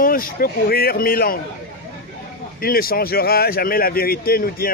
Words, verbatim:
L'ange peut courir mille ans. Il ne changera jamais la vérité, nous dit un